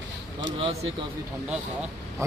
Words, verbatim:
कल रात से काफ़ी ठंडा था।